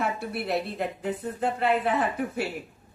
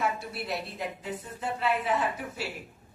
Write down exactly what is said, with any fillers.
have to be ready that this is the price I have to pay.